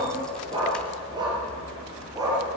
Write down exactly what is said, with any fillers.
(no speech)